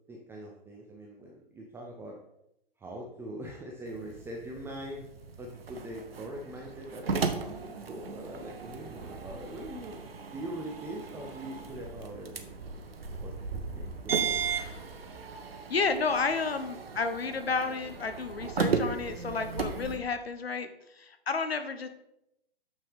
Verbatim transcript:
th- kind of things. I mean, when you talk about how to, let's say, reset your mind, how to put the correct mindset, that's cool. I like to hear more about it. What do you, do you read this or do you put it about it? What is it? Yeah, no, I um I read about it. I do research on it. So like what really happens, right? I don't ever just